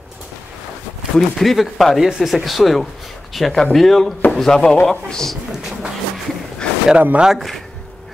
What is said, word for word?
Por incrível que pareça, esse aqui sou eu. Tinha cabelo, usava óculos, era magro.